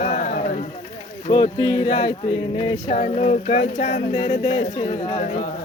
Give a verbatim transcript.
প্রতি রাইতে নেশা নৌকায় চাঁদের দেশে